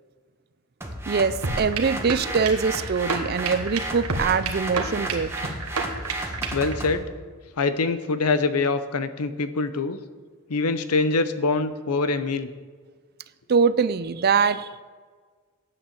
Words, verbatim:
Yes, every dish tells a story and every cook adds emotion to it. Well said. I think food has a way of connecting people too. Even strangers bond over a meal. Totally. That